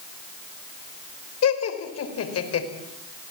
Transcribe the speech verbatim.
(no speech)